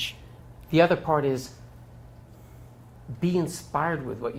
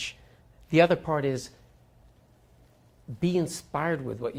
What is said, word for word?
The other part is be inspired with what you